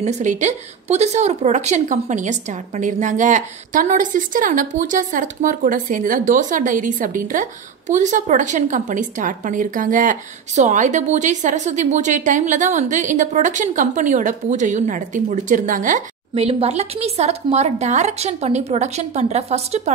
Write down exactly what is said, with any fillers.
சொல்லிட்டு புதுசா ஒரு ப்ரொடக்ஷன் கம்பெனியை ஸ்டார்ட் பண்ணியிருந்தாங்க. தன்னோட சிஸ்டரான பூஜா சரத்குமார் கூட சேர்ந்துதான் தோசா டைரிஸ் அப்படின்ற புதுசா ப்ரொடக்ஷன் கம்பெனி ஸ்டார்ட் பண்ணியிருக்காங்க. ஸோ ஆயுத பூஜை சரஸ்வதி பூஜை டைம்ல தான் வந்து இந்த ப்ரொடக்ஷன் கம்பெனியோட பூஜையும் நடத்தி முடிச்சிருந்தாங்க. மேலும் வரலட்சுமி சரத்குமார் டைரக்ஷன் பண்ணி ப்ரொடக்ஷன் பண்ற ஃபர்ஸ்ட்